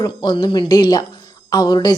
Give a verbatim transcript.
ഒന്നും മിണ്ടിയില്ല. അവരുടെ